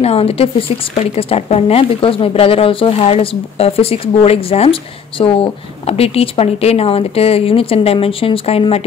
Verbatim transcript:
நான் வந்துட்டு physics படிக்க ஸ்டார்ட் பண்ணேன் because my brother also had his uh, physics board exams. So அப்படி டீச் பண்ணிட்டே நான் வந்துட்டு units and dimensions, kinematic